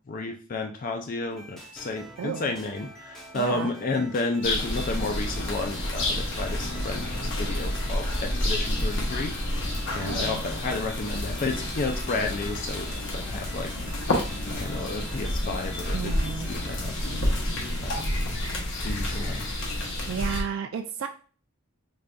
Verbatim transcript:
ReFantazio, same oh. insane name. Um, and then there's another more recent one uh, that's by this French video called Expedition thirty-three. And I, I highly recommend that. But it's, you know, it's brand new, so it doesn't have like, I don't know, a P S five or a P C right now. Uh, yeah, it sucks.